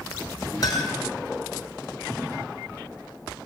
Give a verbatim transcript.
(no speech)